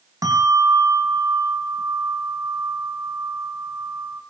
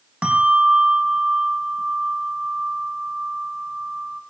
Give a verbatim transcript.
(no speech)